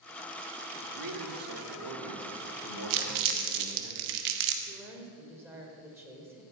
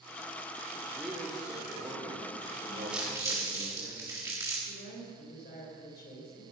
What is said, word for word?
Reasons are important for moral justification. To learn to desire for the chase,